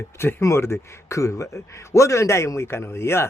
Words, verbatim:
Це морди, курва. What are you doing, we can, yeah.